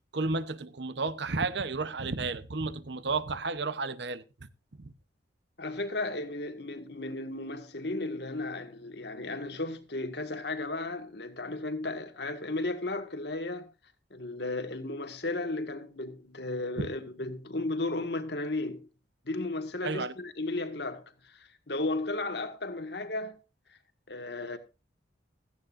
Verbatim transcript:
كل ما انت تكون متوقع حاجه يروح قلبها لك، كل ما تكون متوقع حاجه يروح قلبها لك. على فكرة، من من من الممثلين اللي أنا يعني أنا شفت كذا حاجة بقى. أنت عارف أنت عارف إيميليا كلارك، اللي هي ال- الممثلة اللي كانت بت بتقوم بدور أم التنانين. دي الممثلة دي ايوه عارف. اسمها إيميليا كلارك. دورت لها على أكتر من حاجة. آه،